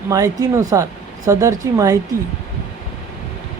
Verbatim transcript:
माहितीनुसार सदरची माहिती